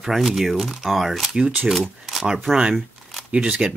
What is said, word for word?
prime u, r, u two, r prime, you just get